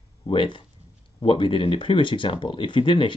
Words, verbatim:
with what we did in the previous example. If you didn't